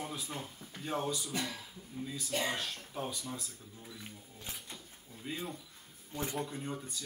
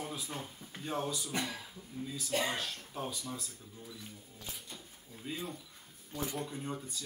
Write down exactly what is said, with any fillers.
Odnosno, ja osobno nisam baš pao s Marsa kad govorimo o, o vinu. Moj pokojni otac